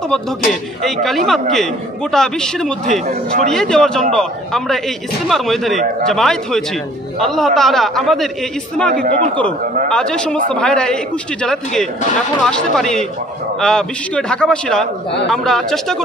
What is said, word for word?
বদ্ধকে এই কালিমাতকে গোটা বিশ্বের মধ্যে ছড়িয়ে দেওয়ার জন্য আমরা এই ইজতিমার ময়দানে জামায়াত হয়েছি। আল্লাহ তাআলা আমাদের এই ইজতিমাকে কবুল করুন। আজ যে সমস্ত ভাইরা এই একুশটি জেলা থেকে এখনো আসতে পারেনি, বিশেষ করে ঢাকাবাসীরা, আমরা চেষ্টা